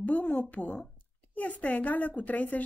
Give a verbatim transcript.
B M P este egală cu treizeci